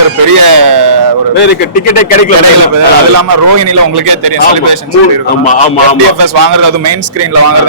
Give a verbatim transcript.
பெரிய ஒரு பேருக்கு டிக்கெட்டே கிடைக்கல. அது இல்லாம ரோஹிணில உங்களுக்கே தெரியும் செலிப்ரேஷன் வாங்குறது, அது மெயின் ஸ்கிரீன்ல வாங்குறது